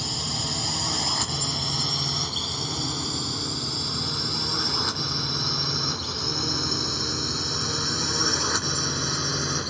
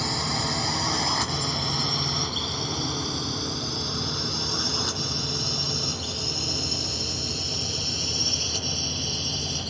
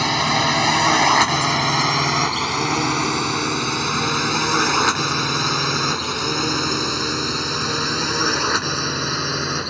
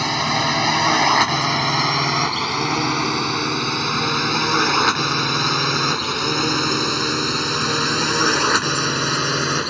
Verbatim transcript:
(no speech)